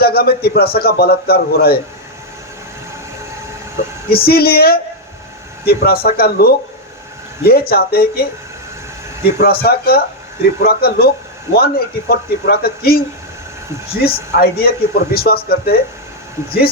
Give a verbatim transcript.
जगह में तिपरासा का बलात्कार हो रहा है। तो इसीलिए तिपरासा का लोग ये चाहते हैं कि तिपरासा का त्रिपुरा का लोग एक सौ चौरासी त्रिपुरा का किंग जिस आइडिया के ऊपर विश्वास करते हैं, जिस